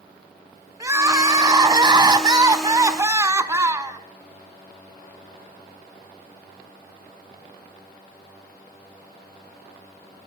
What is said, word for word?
(no speech)